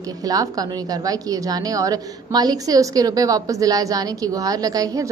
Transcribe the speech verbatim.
के खिलाफ कानूनी कार्रवाई किए जाने और मालिक से उसके रुपए वापस दिलाए जाने की गुहार लगाई है।